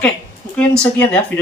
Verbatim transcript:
Oke, mungkin sekian ya video